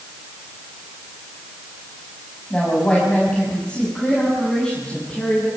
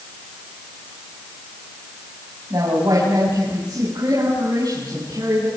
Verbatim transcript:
Now a white man can conceive great operations and carry them